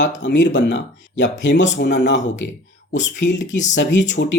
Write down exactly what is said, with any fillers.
अमीर बनना या फेमस होना ना होके उस फील्ड की सभी छोटी